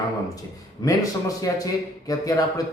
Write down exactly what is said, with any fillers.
જાણવાનું છે. મેઇન સમસ્યા છે કે અત્યારે આપણે